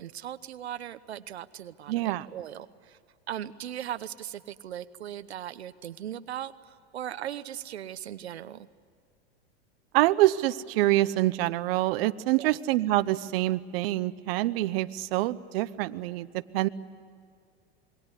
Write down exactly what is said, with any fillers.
in salty water, but drop to the bottom in Yeah. oil. Um, do you have a specific liquid that you're thinking about, or are you just curious in general? I was just curious in general. It's Yeah. interesting how the same thing can behave so differently depending